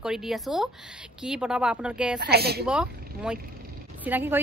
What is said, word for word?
কৰি দি আছো কি বনাবা আপোনালোকে চাই থাকিব মই চিনাকি